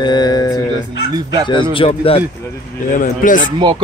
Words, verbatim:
Yeah. So just leave that just alone. Drop that. Yeah, man. Plus, more